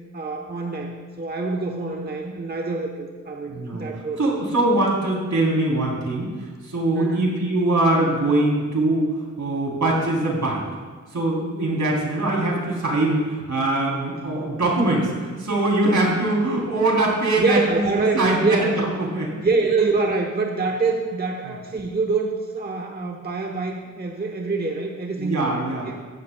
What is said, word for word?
uh, online. So I would go for online. Neither of the two. I mean, No. that works for So, me. so one, just tell me one thing. So, Mhm. if you are going to uh, purchase a bike, so in that scenario, I have to sign um, uh, documents. So you have to own a pen Yeah, and you are right. sign Yeah, that document. yeah, yeah, you are right. But that is that. See, you don't uh, uh, buy a bike every every day, right? Every single day. Yeah, Okay. yeah.